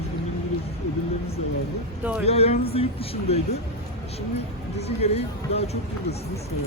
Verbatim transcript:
İngiliz ödülleriniz de vardı. Doğru. Bir ayağınız da yurt dışındaydı. Şimdi dizi gereği daha çok buradasınız.